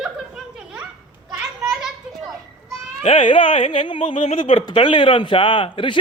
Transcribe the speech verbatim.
ಏ ಇರೋ ಹೆಂಗೆ ಹೆಂಗೆ ಮುಂದಕ್ಕೆ ಬರ್ ತಳ್ಳಿ ಇರೋ ಅಂಶ ರಿಷಿ